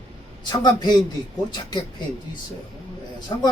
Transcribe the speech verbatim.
상관 페인도 있고 자켓 페인도 있어요. 예, 상관